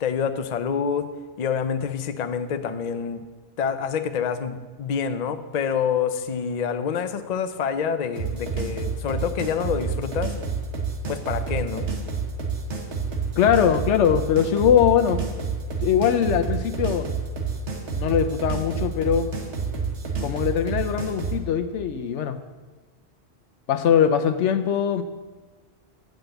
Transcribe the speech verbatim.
te ayuda a tu salud y obviamente físicamente también te hace que te veas bien, ¿no? Pero si alguna de esas cosas falla, de, de que, sobre todo que ya no lo disfrutas, pues ¿para qué, no? Claro, claro, pero llegó, bueno, igual al principio no lo disfrutaba mucho, pero como que le terminé agarrando un gustito, ¿viste? Y bueno, pasó lo que pasó el tiempo,